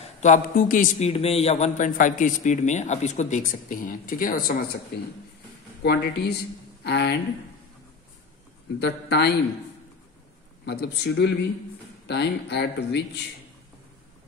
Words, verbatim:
तो आप टू के स्पीड में या वन पॉइंट फाइव के स्पीड में आप इसको देख सकते हैं, ठीक है, और समझ सकते हैं। क्वांटिटीज एंड द टाइम, मतलब शेड्यूल भी, टाइम एट विच